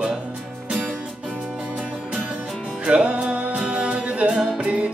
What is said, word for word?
Когда